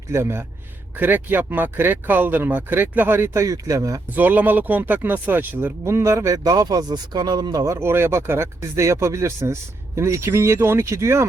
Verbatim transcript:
yükleme, crack yapma, crack kaldırma, crackli harita yükleme, zorlamalı kontak nasıl açılır? Bunlar ve daha fazlası kanalımda var. Oraya bakarak siz de yapabilirsiniz. Şimdi iki bin yedi on iki diyor ama